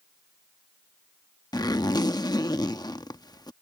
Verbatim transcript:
(no speech)